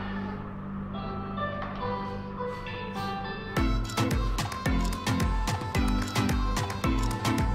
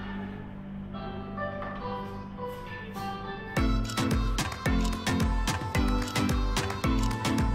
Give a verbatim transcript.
(no speech)